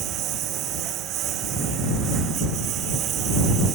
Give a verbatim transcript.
(no speech)